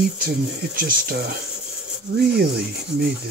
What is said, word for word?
and it just uh, really made this